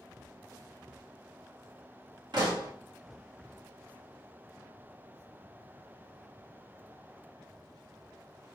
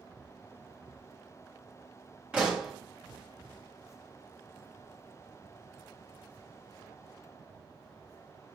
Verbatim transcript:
(no speech)